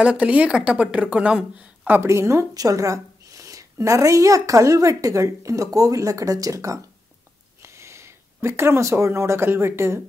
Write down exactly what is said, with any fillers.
காலத்திலேயே கட்டப்பட்டிருக்கணும் அப்படின்னு சொல்கிறா. நிறைய கல்வெட்டுகள் இந்த கோவிலில் கிடச்சிருக்கான். விக்ரம சோழனோட கல்வெட்டு,